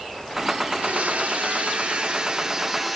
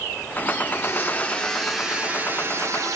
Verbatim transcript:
(no speech)